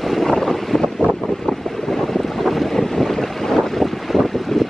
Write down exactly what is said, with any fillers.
(no speech)